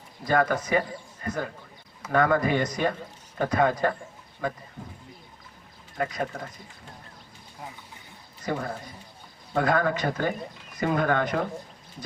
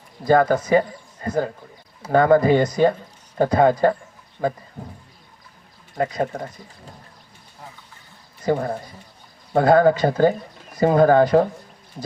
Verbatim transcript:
ಜಾತಸ್ಯ ಹೆಸರು ಹೇಳ್ಕೊಳ್ಳಿ. ನಾಮಧೇಯಸ್ಯ ತಥಾ ಚ ಮತ್ತೆ ನಕ್ಷತ್ರ ರಾಶಿ ಸಿಂಹರಾಶಿ. ಮಘಾ ನಕ್ಷತ್ರೆ ಸಿಂಹರಾಶೋ